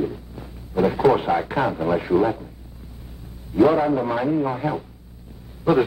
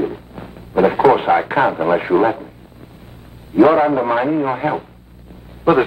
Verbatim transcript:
But of course I can't unless you let me. You're undermining your health.